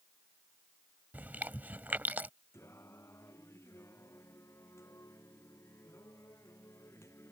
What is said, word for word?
(no speech)